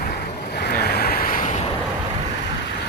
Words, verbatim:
เนี่ย